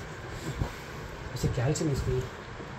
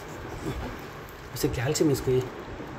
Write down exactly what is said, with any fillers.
उसे ख्याल से मिस कोई